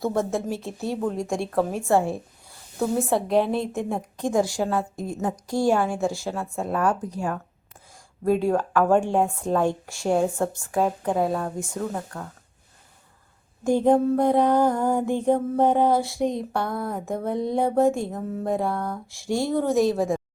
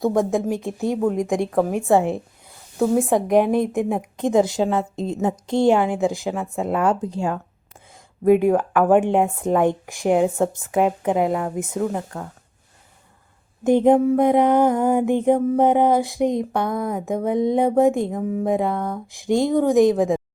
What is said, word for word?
तूबद्दल मी कितीही बोलली तरी कमीच आहे. तुम्ही सगळ्यांनी इथे नक्की दर्शनात नक्की या आणि दर्शनाचा लाभ घ्या. व्हिडिओ आवडल्यास लाईक शेअर सबस्क्राईब करायला विसरू नका. दिगंबरा दिगंबरा श्रीपाद वल्लभ दिगंबरा. श्री गुरुदेव दत्त.